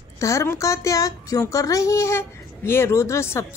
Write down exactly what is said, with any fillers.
धर्म का त्याग क्यों कर रही है? ये रुद्र सब